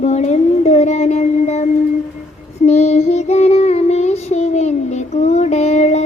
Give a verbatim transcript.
എന്തൊരനന്തം സ്നേഹിതനാമേ ശിവന്റെ കൂടെയുള്ള